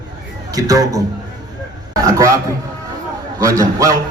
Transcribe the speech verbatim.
kidogo. Ako wapi? Ngoja. Well,